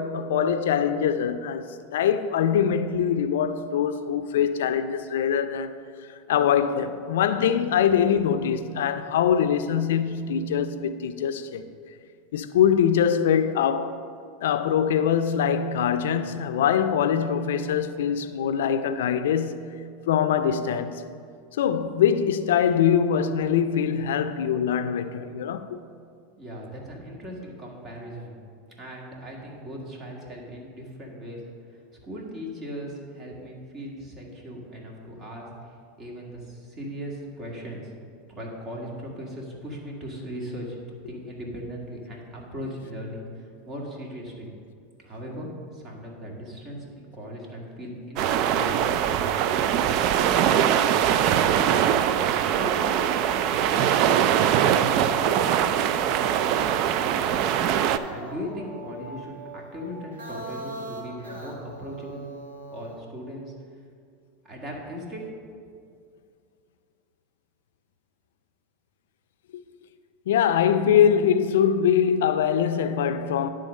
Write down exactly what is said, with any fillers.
college challenges as life ultimately rewards those who face challenges rather than avoid them. One thing I really noticed and how relationships teachers with teachers change. School teachers felt up approachable like guardians, while college professors feels more like a guidance from a distance. So, which style do you personally feel help you learn better? You know. Yeah, that's an interesting comparison. And I think both styles help in different ways. School teachers help me feel secure enough to ask even the serious questions, while college professors push me to s- research, think independently, and approach learning more seriously. However, sometimes the distance in college can feel intimidating because everyone is so close to each other. While college teachers feel closer but different. And do you think colleges should actively train professors to be more approachable or students adapt instead? Yeah, I feel it should be a balanced effort from